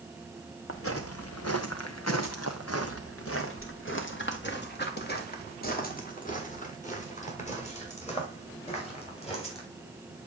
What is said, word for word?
(no speech)